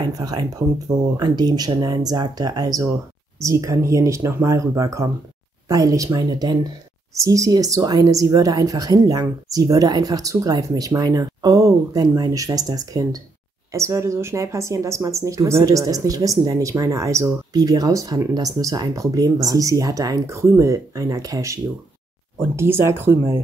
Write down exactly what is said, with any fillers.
einfach ein Punkt, wo an dem Shanann sagte, also, sie können hier nicht nochmal rüberkommen. Weil ich meine, denn Sisi ist so eine, sie würde einfach hinlangen. Sie würde einfach zugreifen, ich meine. Oh, wenn meine Schwesters Kind. Es würde so schnell passieren, dass man es nicht wissen würde. Du würdest es nicht wissen, denn ich meine also, wie wir rausfanden, dass Nüsse ein Problem war. Sisi hatte einen Krümel einer Cashew. Und dieser Krümel